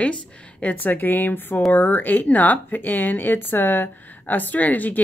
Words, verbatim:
It's a game for eight and up, and it's a, a strategy game.